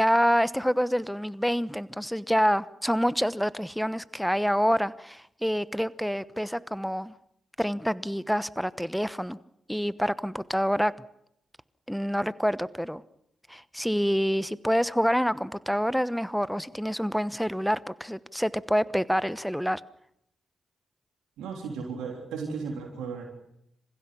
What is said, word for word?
Ya este juego es del dos mil veinte, entonces ya son muchas las regiones que hay ahora. Eh, creo que pesa como treinta gigas para teléfono y para computadora, no recuerdo, pero si, si puedes jugar en la computadora es mejor o si tienes un buen celular porque se, se te puede pegar el celular. No, sí, yo jugué, casi que siempre juego